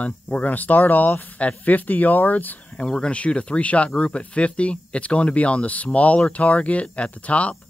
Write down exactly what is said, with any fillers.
We're going to start off at fifty yards and we're going to shoot a three shot group at fifty. It's going to be on the smaller target at the top